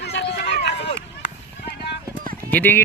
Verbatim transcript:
Giding